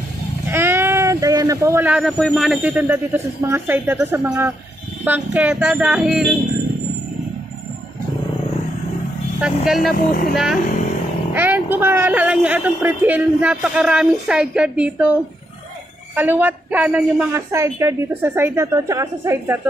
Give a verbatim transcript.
And ayan na po, wala na po yung mga nagtitinda dito sa mga side na to, sa mga bangketa, dahil tanggal na po sila. And kung maalala nyo, itong Pretty Hill, napakaraming sidecar dito. Kaliwat kanan yung mga sidecar dito sa side na to, tsaka sa side na to.